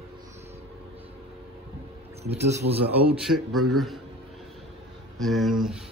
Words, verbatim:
But this was an old chick brooder. And